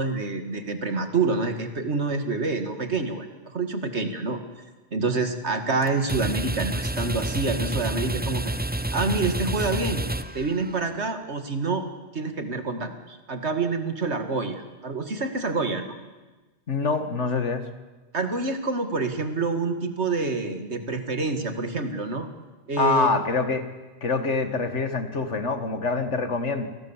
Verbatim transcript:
desde, desde prematuro, ¿no? Desde que uno es bebé, ¿no? Pequeño, bueno, mejor dicho pequeño, ¿no? Entonces acá en Sudamérica no es tanto así, acá en Sudamérica es como que, ah, mira, este juega bien, te vienes para acá o si no, tienes que tener contactos. Acá viene mucho la argolla. Argo... ¿Sí sabes qué es argolla, no? No, no sé qué es. Argolla es como, por ejemplo, un tipo de, de preferencia, por ejemplo, ¿no? Eh... Ah, creo que, creo que te refieres a enchufe, ¿no? Como que alguien te recomienda.